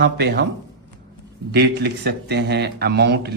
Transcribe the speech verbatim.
यहाँ पे हम डेट लिख सकते हैं, अमाउंट